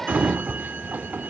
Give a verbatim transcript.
(no speech)